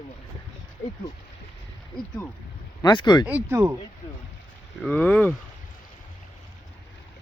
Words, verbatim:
এই তো এই তো মাছ কই এই তো ও